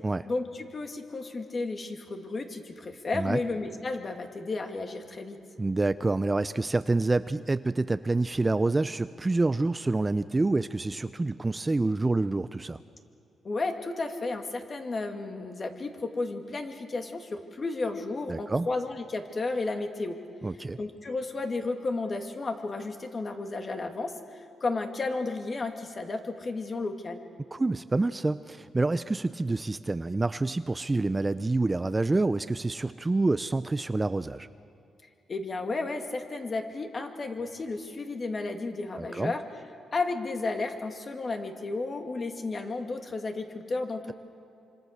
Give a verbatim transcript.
Ouais. Donc tu peux aussi consulter les chiffres bruts si tu préfères, mais Ouais. le message bah, va t'aider à réagir très vite. D'accord, mais alors est-ce que certaines applis aident peut-être à planifier l'arrosage sur plusieurs jours selon la météo ou est-ce que c'est surtout du conseil au jour le jour tout ça? Ouais, tout à fait, hein. Certaines euh, applis proposent une planification sur plusieurs jours en D'accord. croisant les capteurs et la météo. OK. Donc tu reçois des recommandations hein, pour ajuster ton arrosage à l'avance, comme un calendrier hein, qui s'adapte aux prévisions locales. Cool, mais c'est pas mal ça. Mais alors est-ce que ce type de système, hein, il marche aussi pour suivre les maladies ou les ravageurs ou est-ce que c'est surtout, heu, centré sur l'arrosage? Eh bien ouais, ouais, certaines applis intègrent aussi le suivi des maladies ou des D'accord. ravageurs avec des alertes hein, selon la météo ou les signalements d'autres agriculteurs dans ton